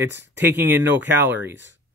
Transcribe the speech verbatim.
It's taking in no calories.